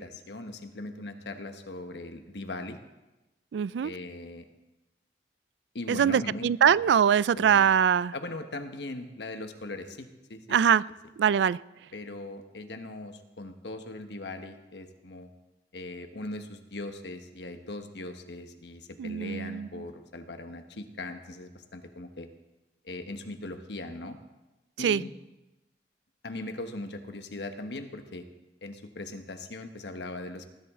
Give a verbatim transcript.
o simplemente una charla sobre el Diwali. Ujú. Eh, y ¿Es bueno, a donde se mí pintan o es ah, otra? bueno, también la de los colores, sí, sí, sí, sí, sí, Ajá, sí. vale, vale. Pero ella nos contó sobre el Diwali, que es como, eh, uno de sus dioses, y hay dos dioses, y se pelean por Mm. salvar a una chica, entonces es bastante como que, eh, en su mitología, ¿no? Y Sí. a mí me causó mucha curiosidad también, porque en su presentación, pues, hablaba de los